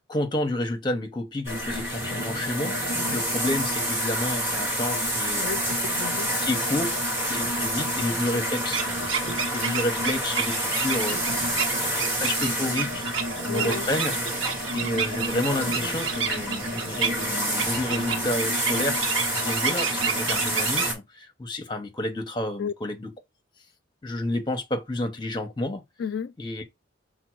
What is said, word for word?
content du résultat de mes copies que je faisais tranquillement chez moi. Le problème, c'est qu'évidemment, c'est un temps qui est, heu, Oui, qui était très vite. qui est court et qui est vite et le réflexe le réflexe d'écriture, heu, presque euphorique me reprennent et heu, j'ai vraiment l'impression que mes mes mauvais résultats, heu, scolaires viennent de là. Parce que je regarde mes amis ou aussi enfin mes collègues de tra mes Mmh. collègues de cours, je ne les pense pas plus intelligents que moi Mmh mh. et